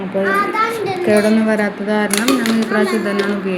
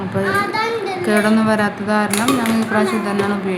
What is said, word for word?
അപ്പോൾ കേടൊന്നും വരാത്തത് കാരണം ഞങ്ങൾ ഈ പ്രാവശ്യം തന്നെയാണ് ഉപയോഗിക്കുന്നത്.